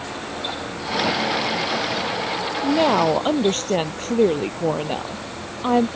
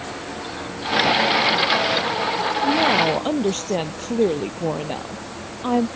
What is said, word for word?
Now understand clearly, Coronel. I'm